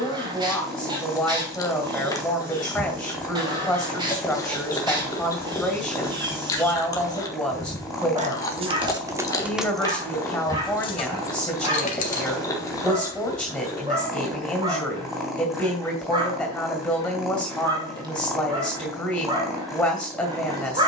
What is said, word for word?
Stone blocks of the wide thoroughfare formed a trench through the clustered structures at Confederation, while the head was Quitman Loop. The University of California, situated here, was fortunate in escaping injury, it being reported that not a building was harmed in the slightest degree west of Van Ness